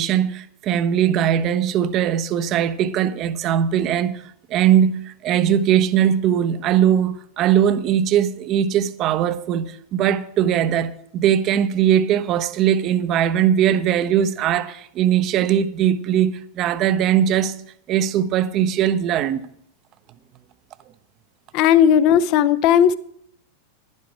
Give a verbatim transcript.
family guidance, social, societal example, and and educational tool. Alone, alone each is each is powerful, but together they can create a hostelic environment where values are initially deeply rather than just a superficial learned. And you know, sometimes